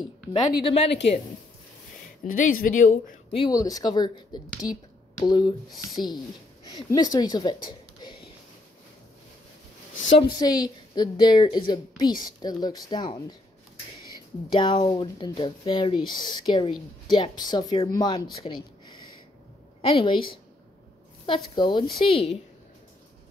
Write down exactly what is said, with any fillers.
Mandy the Mannequin. In today's video, we will discover the deep blue sea. Mysteries of it. Some say that there is a beast that lurks down. Down in the very scary depths of your mind. Just kidding. Anyways, let's go and see.